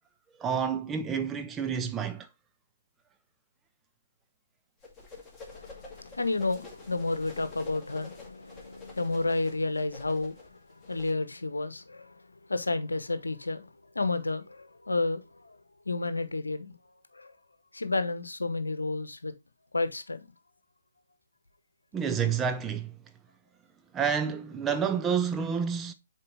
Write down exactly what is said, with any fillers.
on in every curious mind. And you know, the more we talk about her, the more I realize how layered she was: a scientist, a teacher, a mother, a humanitarian. She balanced so many roles with quite strength. Yes, exactly. And none of those rules